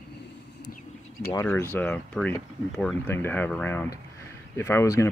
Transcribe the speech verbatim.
water is a pretty important thing to have around. If I was going to